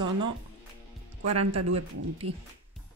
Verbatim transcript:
sono quarantadue punti.